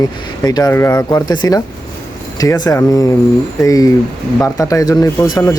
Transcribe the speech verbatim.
এইটার করতেছি না। ঠিক আছে, আমি এই বার্তাটা এই জন্যই পৌঁছানো